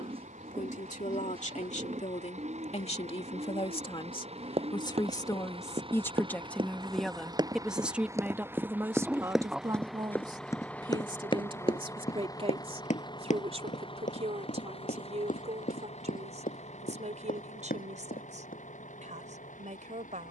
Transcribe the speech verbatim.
pointing to a large ancient building, ancient even for those times, with three stories, each projecting over the other. It was a street made up for the most part of blank walls, pierced at intervals with great gates, through which one could procure at times a view of gaunt factories and smoky-looking chimney stacks. Cat, make her a bow,